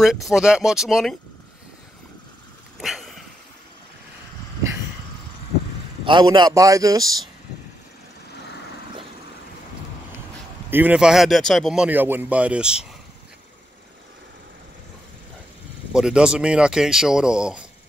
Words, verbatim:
it for that much money. I will not buy this. Even if I had that type of money, I wouldn't buy this. But it doesn't mean I can't show it off.